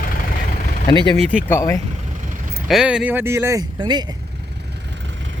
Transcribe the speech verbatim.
อันนี้จะมีที่เกาะไหมเออนี่พอดีเลยตรงนี้